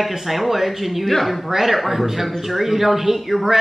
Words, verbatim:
like a sandwich and you yeah. eat your bread at room temperature. Sure, sure. You don't heat your bread